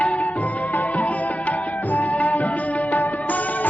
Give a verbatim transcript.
(no speech)